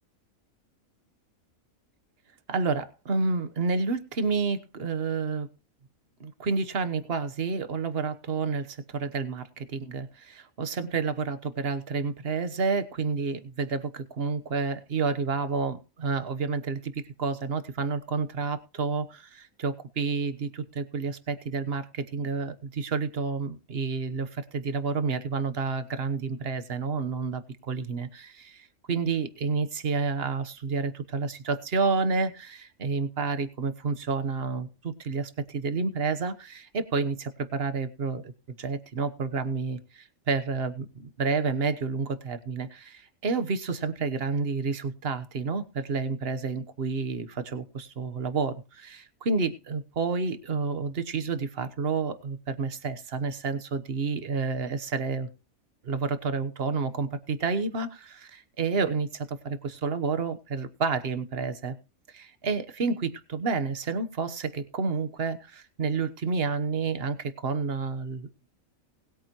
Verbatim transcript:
Allora, uhm, negli ultimi, uhm, quindici anni quasi, ho lavorato nel settore del marketing. Ho sempre lavorato per altre imprese, quindi vedevo che comunque io arrivavo, uhm, ovviamente le tipiche cose, no, ti fanno il contratto, ti occupi di tutte quegli aspetti del marketing. Di solito i le offerte di lavoro mi arrivano da grandi imprese, no, non da piccoline. Quindi inizi a a studiare tutta la situazione e impari come funziona tutti gli aspetti dell'impresa e poi inizi a preparare pro progetti, no, programmi per breve, medio e lungo termine. E ho visto sempre grandi risultati, no, per le imprese in cui facevo questo lavoro. Quindi, uhm, poi, uhm, ho deciso di farlo, uhm, per me stessa, nel senso di, ehm, essere lavoratore autonomo con partita I V A e ho iniziato a fare questo lavoro per varie imprese. E fin qui tutto bene, se non fosse che comunque negli ultimi anni anche con l